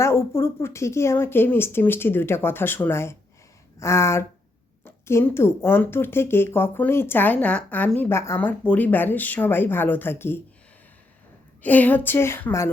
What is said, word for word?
উপর উপর ঠিকই আমাকে মিষ্টি মিষ্টি দুইটা কথা শোনায়, আর কিন্তু অন্তর থেকে কখনোই চায় না আমি বা আমার পরিবারের সবাই ভালো থাকি। এ হচ্ছে মানুষ।